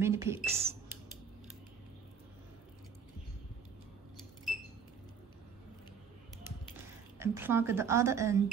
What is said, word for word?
mini pigs. And plug the other end